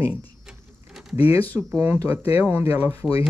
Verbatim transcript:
De esse ponto até onde ela foi